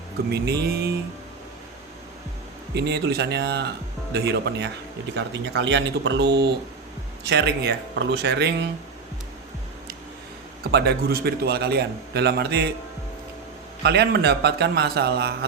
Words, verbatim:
Gemini, ini tulisannya The Hierophant ya. Jadi artinya kalian itu perlu sharing ya, perlu sharing kepada guru spiritual kalian. Dalam arti kalian mendapatkan masalah